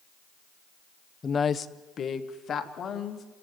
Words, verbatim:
The nice big fat ones.